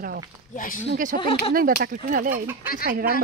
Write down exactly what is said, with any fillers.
เรา Yes. Nung keso pin nung bata ko na le. Sai ni rang